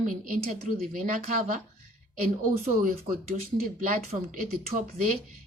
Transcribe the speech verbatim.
and enter through the vena cava. And also we've got diluted blood from at the top there,